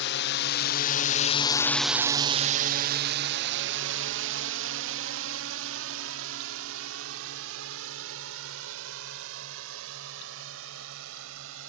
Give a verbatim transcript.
(no speech)